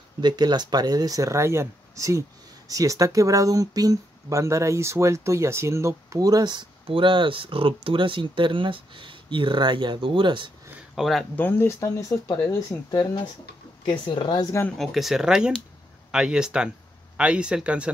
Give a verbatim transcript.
de que las paredes se rayan. Sí, si está quebrado un pin, va a andar ahí suelto y haciendo puras, puras rupturas internas y rayaduras. Ahora, ¿dónde están esas paredes internas que se rasgan o que se rayan? Ahí están, ahí se alcanzan